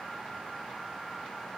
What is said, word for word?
(no speech)